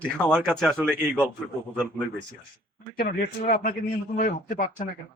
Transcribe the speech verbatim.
যে আমার কাছে আসলে এই গল্পের প্রপোজাল গুলোই বেশি আসে। কেন ডিরেক্টর আপনাকে নিয়ে নতুন ভাবে ভাবতে পারছে না কেন?